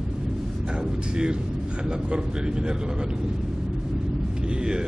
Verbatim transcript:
aboutir à l'accord préliminaire de Ouagadougou qui